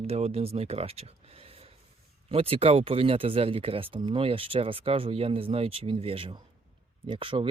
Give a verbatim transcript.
буде один з найкращих. От цікаво порівняти з Ерлі Крестом. Ну, я ще раз кажу, я не знаю, чи він вижив. Якщо